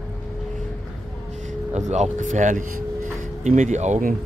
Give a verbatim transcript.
Also auch gefährlich. Immer die Augen